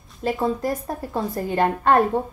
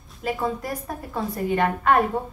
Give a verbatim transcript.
le contesta que conseguirán algo